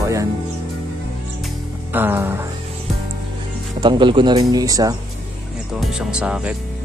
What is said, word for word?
Ayan. Ah, natanggal ko na rin yung isa. Ito, isang socket.